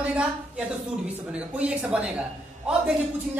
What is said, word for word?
बनेगा या तो सूट भी से बनेगा, कोई एक से बनेगा। अब देखिए कुछ